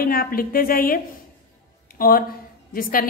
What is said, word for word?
आप लिखते जाइए और जिसका